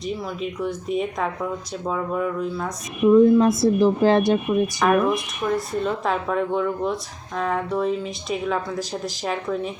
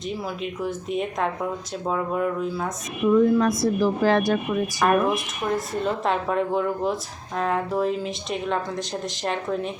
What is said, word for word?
মুরগির গোশ দিয়ে, তারপর হচ্ছে বড় বড় রুই মাছ রুই মাছের দো পেঁয়াজা করেছি আর রোস্ট করেছিল, তারপরে গরু গোশ, দই মিষ্টি এগুলো আপনাদের সাথে শেয়ার করে নিই।